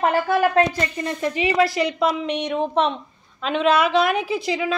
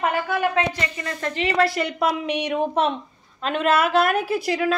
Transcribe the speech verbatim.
పలకాలపై చెక్కిన సజీవ శిల్పం మీ రూపం, అనురాగానికి చిరునా